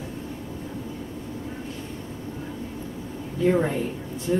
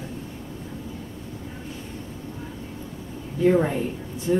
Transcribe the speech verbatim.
You're right. So